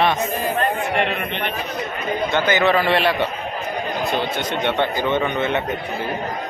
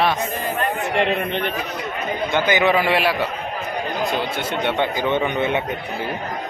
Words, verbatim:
జత ఇరవై రెండు వేలకు వచ్చేసి జత ఇరవై రెండు వేలకు వచ్చింది.